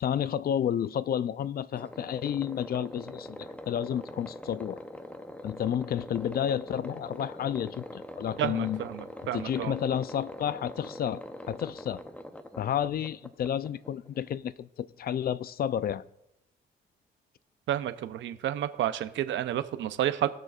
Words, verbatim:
ثاني خطوة والخطوة المهمة، في في أي مجال بزنس إنك أنت لازم تكون صبور. أنت ممكن في البداية تربح أرباح عالية جدا، ولكن فهمك فهمك فهمك تجيك آه. مثلا صفقة حتخسر حتخسر فهذه أنت لازم يكون عندك إنك أنت تتحلى بالصبر يعني. فاهمك يا ابراهيم، فاهمك، وعشان كده انا باخد نصايحك